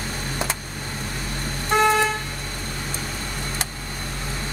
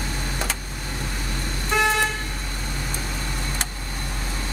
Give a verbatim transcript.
(no speech)